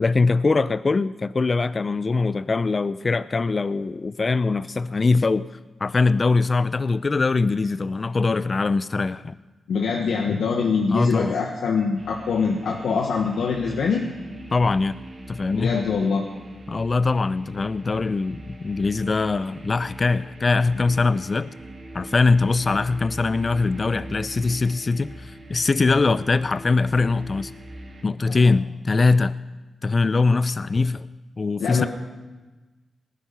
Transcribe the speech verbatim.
لكن ككوره ككل ككل بقى كمنظومه متكامله وفرق كامله و- وفاهم منافسات عنيفه، وعارفين الدوري صعب تاخده وكده، دوري انجليزي طبعا اقوى دوري في العالم مستريح يعني. بجد يعني الدوري اه الانجليزي دلوقتي طبعا. احسن، اقوى من اقوى اصلا من الدوري الاسباني؟ طبعا يعني انت فاهمني. بجد والله. اه والله طبعا انت فاهم الدوري الانجليزي ده، لا حكايه حكايه اخر كام سنه بالذات. عارفين انت بص على اخر كام سنه مين اللي واخد الدوري، هتلاقي السيتي السيتي السيتي السيتي ده اللي واخداه حرفيا بقى فرق نقطه مثلا، نقطتين ثلاثه، انت فاهم اللي هو منافسه عنيفه. وفي لا سنه بس